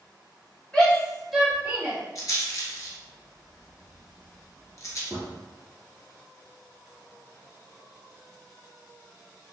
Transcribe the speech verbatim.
Mister Peanut.